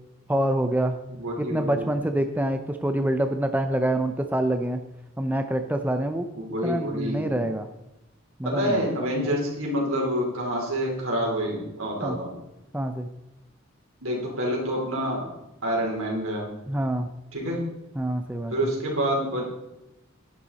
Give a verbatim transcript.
Thor हो गया, वही कितने वही बचपन से देखते हैं, एक तो स्टोरी बिल्डअप इतना टाइम लगाया उन्होंने, इतने साल लगे हैं, हम नया करेक्टर्स ला रहे हैं, वो वही इतना वही नहीं रहेगा, मज़ा पता नहीं है आएगा। अवेंजर्स की मतलब कहाँ से खराब हुई बताऊँ कहाँ, था। कहाँ से? देख तो पहले तो अपना आयरन मैन गया, हाँ। ठीक है। हाँ सही बात फिर है। उसके बाद